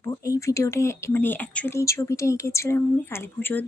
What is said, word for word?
এই ভিডিওটা মানে অ্যাকচুয়ালি এই ছবিটা এঁকেছিলাম আমি কালী পুজোর